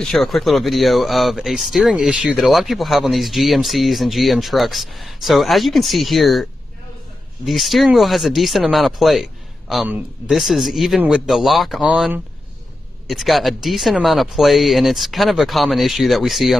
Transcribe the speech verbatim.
To show a quick little video of a steering issue that a lot of people have on these G M Cs and G M trucks. So as you can see here, the steering wheel has a decent amount of play. Um, this is even with the lock on, it's got a decent amount of play, and it's kind of a common issue that we see on